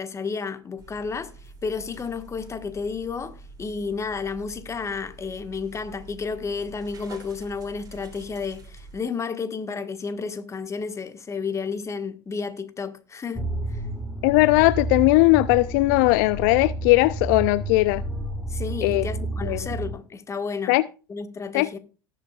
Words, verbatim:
interesaría buscarlas, pero sí conozco esta que te digo y nada, la música eh, me encanta y creo que él también como que usa una buena estrategia de, de marketing para que siempre sus canciones se, se viralicen vía TikTok. Es verdad, te terminan apareciendo en redes, quieras o no quieras. Sí, eh, te hace conocerlo, está bueno, ¿sabes? Una estrategia. ¿Sabes?